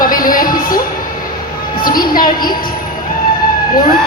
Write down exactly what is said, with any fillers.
বাবে লৈ আহিছোঁ জুবিনদাৰ গীত মোৰ